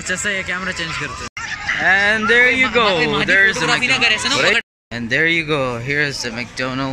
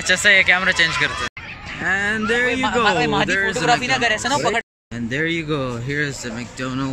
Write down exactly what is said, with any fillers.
अच्छा ये camera change करते हैं। And there you go, there's the McDonald's. And there you go, here's the McDonald's.